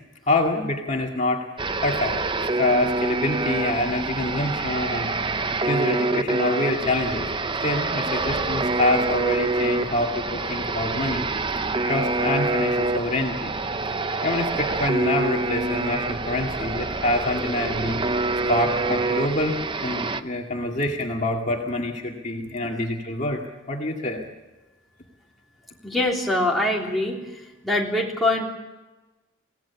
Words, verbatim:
However, Bitcoin is not perfect. Sca- Scalability, energy consumption, and user education are real challenges. Still, its existence has already changed how people think about money, trust, and financial sovereignty. Even if Bitcoin never replaces national currency, it has undeniably sparked a global mm, conversation about what money should be in a digital world. What do you say? Yes, uh, I agree that Bitcoin